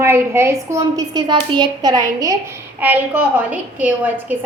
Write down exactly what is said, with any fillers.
hide है, इसको हम किसके साथ रिएक्ट कराएंगे, एल्कोहलिक के ओ एच के साथ